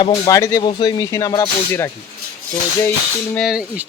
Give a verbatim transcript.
এবং বাড়িতে বসে ওই মেশিন আমরা পৌঁছে রাখি। তো যে স্টিল